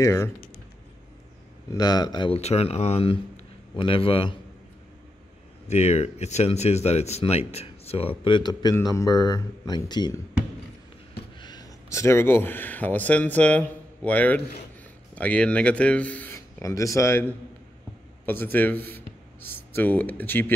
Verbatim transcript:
here that I will turn on whenever there it senses that it's night. So I'll put it to pin number nineteen. So there we go. Our sensor wired, again negative on this side, positive to G P S.